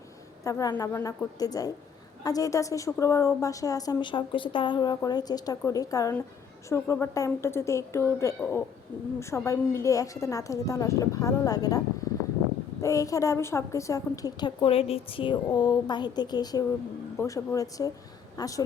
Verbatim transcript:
তারপর রান্নাবান্না করতে যাই। আর যেহেতু আজকে শুক্রবার ও বাসায় আসে, আমি সব কিছু তাড়াহুড়া করার চেষ্টা করি, কারণ শুক্রবার টাইমটা যদি একটু সবাই মিলে একসাথে না থাকে তাহলে আসলে ভালো লাগে না। তো এইখানে আমি সব কিছু এখন ঠিকঠাক করে দিচ্ছি। ও বাহির থেকে এসে বসে পড়েছে। আসলে